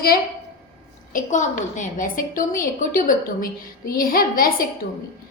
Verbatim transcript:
एक को हम बोलते हैं वैसेक्टोमी, एक को ट्यूबेक्टोमी। तो ये है वैसेक्टोमी।